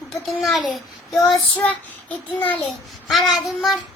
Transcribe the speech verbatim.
മുപ്പത്തിനാല് യോശുവ ഇരുപത്തിനാല് നാലാധിപന്മാർ